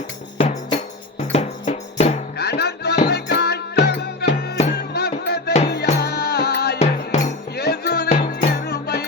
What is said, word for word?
கணத்தொல்லை காட்டும் வந்ததையா என் இயேசுவின் கிருபை